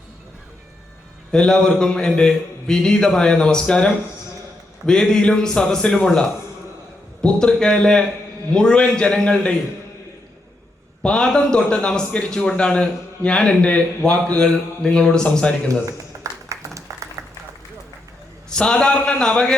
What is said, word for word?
എല്ലാവർക്കും എൻ്റെ വിനീതമായ നമസ്കാരം. വേദിയിലും സദസ്സിലുമുള്ള പുത്രിക്കയിലെ മുഴുവൻ ജനങ്ങളുടെയും പാദം തൊട്ട് നമസ്കരിച്ചുകൊണ്ടാണ് ഞാൻ എൻ്റെ വാക്കുകൾ നിങ്ങളോട് സംസാരിക്കുന്നത്. സാധാരണ നവകേരള